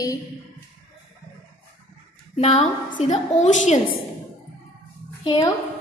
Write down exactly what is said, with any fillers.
Now see the oceans. Here